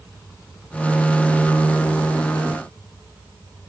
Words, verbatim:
(no speech)